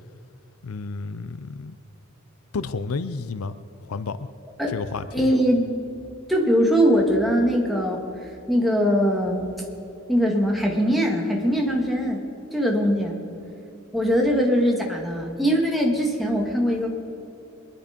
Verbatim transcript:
嗯，不同的意义吗？环保这个话题有。诶，就比如说，我觉得那个那个那个什么海平面，海平面上升这个东西，我觉得这个就是假的，因为之前我看过一个